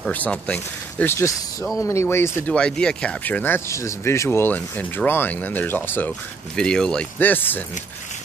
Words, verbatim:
or something. There's just so many ways to do idea capture, and that's just visual and, and drawing. Then there's also video like this and